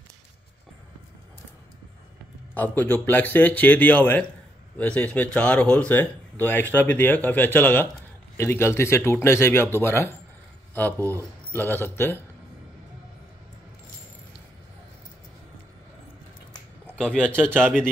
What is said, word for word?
आपको जो प्लग से छः दिया हुआ है, वैसे इसमें चार होल्स है, दो एक्स्ट्रा भी दिया, काफ़ी अच्छा लगा। यदि गलती से टूटने से भी आप दोबारा आप लगा सकते हैं। काफ़ी अच्छा चाबी दिया।